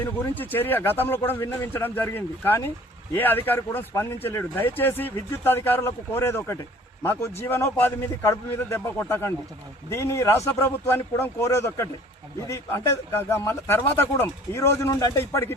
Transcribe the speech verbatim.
దీని గురించి చర్య గతంలో కూడా విన్నవించడం జరిగింది, కానీ ఏ అధికారి కూడా స్పందించలేడు. దయచేసి విద్యుత్ అధికారులకు కోరేది ఒకటి, మాకు జీవనోపాధి మీద కడుపు మీద దెబ్బ కొట్టకండి. దీన్ని రాష్ట్ర ప్రభుత్వానికి కూడా కోరేది ఒక్కటే. ఇది అంటే తర్వాత కూడా ఈ రోజు నుండి అంటే ఇప్పటికి